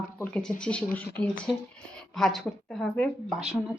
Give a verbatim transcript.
কাপড় কেচেছি, সেগুলো শুকিয়েছে, ভাঁজ করতে হবে। বাসন